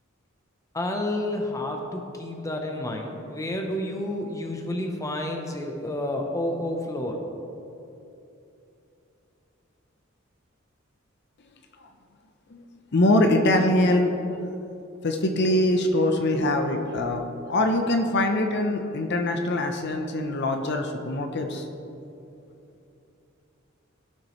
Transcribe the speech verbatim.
I'll have to keep that in mind. Where do you usually find uh, O O flour? More Italian, specifically stores will have it, uh, or you can find it in international asians in larger supermarkets.